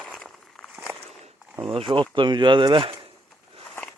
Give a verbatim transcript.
Valla şu otla mücadele